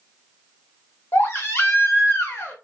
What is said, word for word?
(no speech)